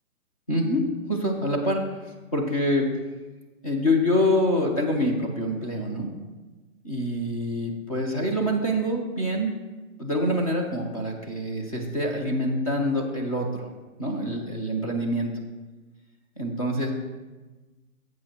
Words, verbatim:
Ujú, justo, a la par, porque, eh, yo yo tengo mi propio empleo, ¿no? Y, pues, ahí lo mantengo bien, pues, de alguna manera como para que se esté alimentando el otro, ¿no? El el emprendimiento. Entonces